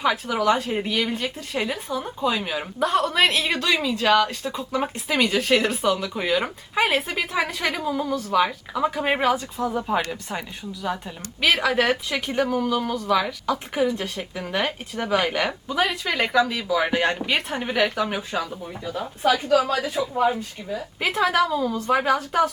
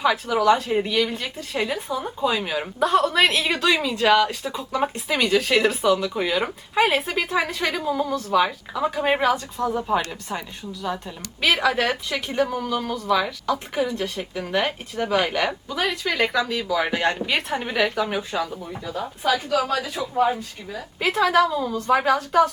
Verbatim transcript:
parçaları olan şeyleri, yiyebilecekleri şeyleri salona koymuyorum. Daha onların ilgi duymayacağı, işte koklamak istemeyeceği şeyleri salona koyuyorum. Her neyse bir tane şöyle mumumuz var. Ama kamera birazcık fazla parlıyor. Bir saniye şunu düzeltelim. Bir adet şekilde mumluğumuz var. Atlı karınca şeklinde. İçi de böyle. Bunların hiçbir reklam değil bu arada. Yani bir tane bile reklam yok şu anda bu videoda. Sanki normalde çok varmış gibi. Bir tane daha mumumuz var. Birazcık daha